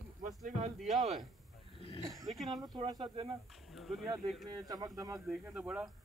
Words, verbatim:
मसले का हल दिया हुआ है, लेकिन हम लोग थोड़ा सा जो है ना दुनिया देखने, चमक धमक देखें तो बड़ा